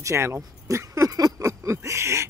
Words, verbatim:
channel.